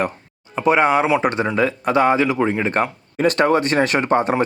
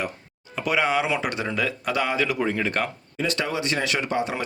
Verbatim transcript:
അപ്പോൾ ഒരു ആറ് മുട്ട എടുത്തിട്ടുണ്ട്. അത് ആദ്യം ഒന്ന് പുഴുങ്ങിയെടുക്കാം. പിന്നെ സ്റ്റവ് കത്തിച്ചതിന് ശേഷം ഒരു പാത്രം